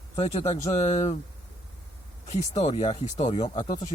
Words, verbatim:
Słuchajcie, także historia historią, a to, co się